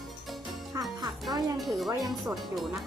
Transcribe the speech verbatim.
ค่ะผักก็ยังถือว่ายังสดอยู่นะ